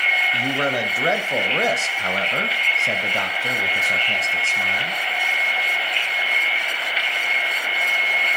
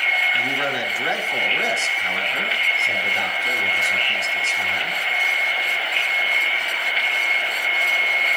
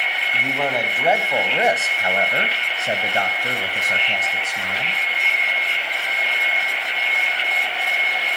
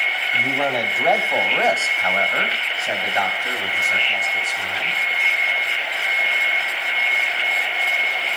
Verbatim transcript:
You run a dreadful risk, however, said the doctor with a sarcastic smile.